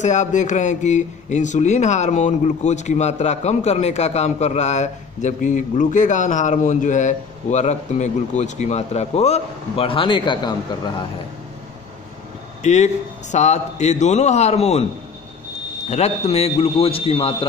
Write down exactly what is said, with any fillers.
से आप देख रहे हैं कि इंसुलिन हार्मोन ग्लूकोज की मात्रा कम करने का काम कर रहा है, जबकि ग्लूकेगान हार्मोन जो है वह रक्त में ग्लूकोज की मात्रा को बढ़ाने का काम कर रहा है। एक साथ ये दोनों हार्मोन रक्त में ग्लूकोज की मात्रा